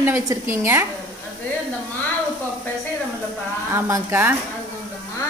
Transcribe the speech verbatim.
என்ன வச்சிருக்கீங்க? அது அந்த மாவு பிசைறோம்லப்பா. ஆமாக்கா. அது அந்த மாவு